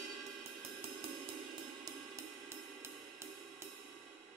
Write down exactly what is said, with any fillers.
(no speech)